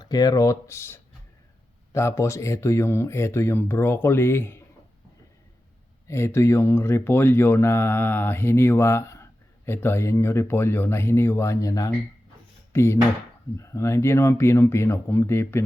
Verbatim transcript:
carrots. Tapos ito yung ito yung broccoli. Ito yung repolyo na hiniwa. Ito ayan yung repolyo na hiniwa niya ng pino. Na hindi naman pinong-pino, kundi pin